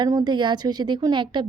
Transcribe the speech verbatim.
তার মধ্যে গাছ হয়েছে। দেখুন একটা